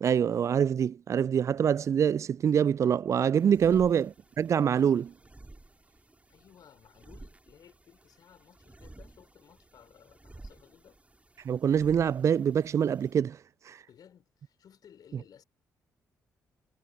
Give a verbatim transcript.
ايوه هو عارف دي، عارف دي، حتى بعد ست دقايق- ستين دقيقه بيطلع. وعجبني كمان ان هو بيرجع معلول. ايوه معلول لعب تلت ساعه الماتش اللي فات ده، شفت الماتش بتاع بتاع سيرفادور ده؟ احنا ما كناش بنلعب با- بباك شمال قبل كده. بجد شفت ال- ال- الأس-